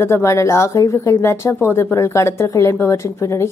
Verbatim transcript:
மரண அகழ்வுகள் மற்றும் போதைப்பொருள் கடத்தல்கள் என்பவற்றின் பின்னணி